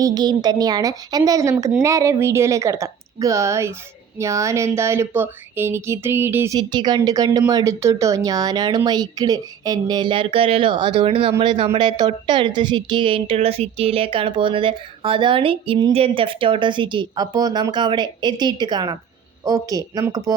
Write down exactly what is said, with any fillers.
ഈ ഗെയിം തന്നെയാണ്. എന്തായാലും നമുക്ക് നേരെ വീഡിയോയിലേക്ക് കിടക്കാം. ഗായ്സ്, ഞാൻ എന്തായാലും ഇപ്പോൾ എനിക്ക് ത്രീ ഡി സിറ്റി കണ്ട് കണ്ട് മടുത്തുട്ടോ. ഞാനാണ് മൈക്കിൾ, എന്നെ എല്ലാവർക്കും അറിയാലോ. അതുകൊണ്ട് നമ്മൾ നമ്മുടെ തൊട്ടടുത്ത സിറ്റി കഴിഞ്ഞിട്ടുള്ള സിറ്റിയിലേക്കാണ് പോകുന്നത്. അതാണ് ഇന്ത്യൻ തെഫ്റ്റ് ഓട്ടോ സിറ്റി. അപ്പോൾ നമുക്ക് അവിടെ എത്തിയിട്ട് കാണാം. ഓക്കെ, നമുക്ക് പോ